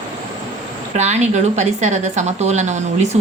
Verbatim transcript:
ಪ್ರಾಣಿಗಳು ಪರಿಸರದ ಸಮತೋಲನವನ್ನು ಉಳಿಸುವುದಿಲ್ಲ.